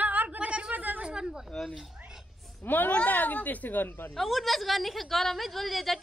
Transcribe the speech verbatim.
अनि मलबाट अघि त्यस्तै गर्नुपर्ने उठबस गर्ने गरमै जोलले